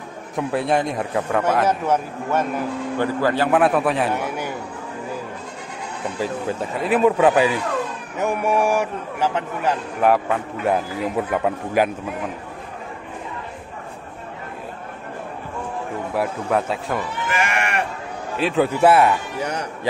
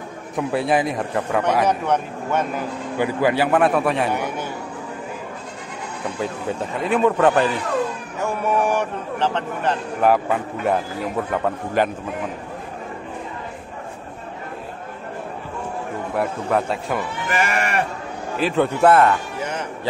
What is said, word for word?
Cempenya ini harga berapaan? Cempenya dua ribuan nih. dua ribuan. Yang mana contohnya ini, Pak? Ini. Cempe-cempe cakal. Ini umur berapa ini? Ya, umur delapan bulan. delapan bulan. Ini umur delapan bulan, teman-teman. Domba-domba teksel. Ini dua juta. Ya.